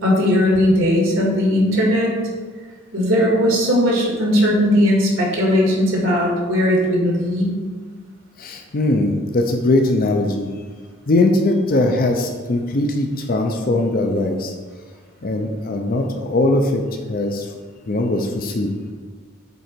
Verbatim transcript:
of the early days of the internet, there was so much uncertainty and speculations about where it would lead. Hmm, that's a great analogy. The internet uh, has completely transformed our lives, and uh, not all of it has, you know, was foreseen.